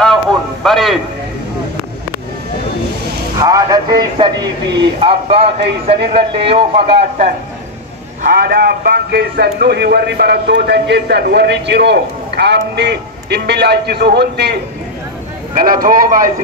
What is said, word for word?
Tahun barid haadha teessanii fi abbaa keessanirrallee yoo fagaattan haadha abbaan keessan nuhi warri barattootan jettan warri jiroo qaamni dhimmi laalchisu hundi galatoomaa